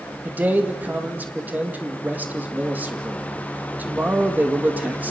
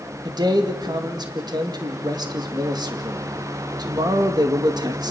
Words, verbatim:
A day the commons pretend to wrest his minister from him. To-morrow they will attack